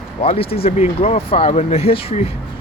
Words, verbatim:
All these things are being glorified when the history